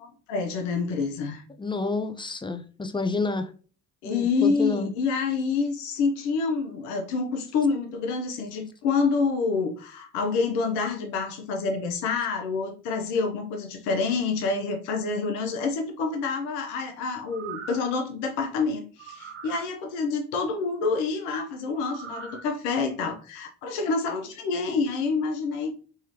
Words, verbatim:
prédio da empresa. Nossa, mas imagina o quanto E não e aí, se tinha um ah, tinha um costume muito grande, assim, de que quando alguém do andar de baixo fazia aniversário ou trazia alguma coisa diferente, aí re fazia reuniões, aí sempre convidava a a o pessoal do outro departamento. E aí acontecia de todo mundo ir lá fazer um lanche na hora do café e tal. Quando eu cheguei na sala não tinha ninguém, aí eu imaginei